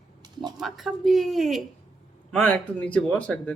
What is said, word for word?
মাম্মা খাবে। মা একটু নিচে বস একদম।